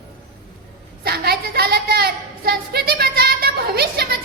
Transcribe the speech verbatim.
सांगायचं झालं तर संस्कृती बचाव आता भविष्य